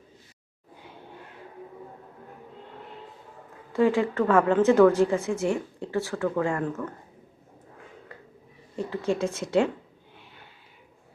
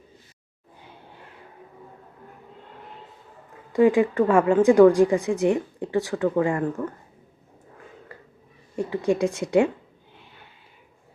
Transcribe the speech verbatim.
তো এটা একটু ভাবলাম যে দর্জির কাছে যে একটু ছোট করে আনবো, একটু কেটে ছেটে।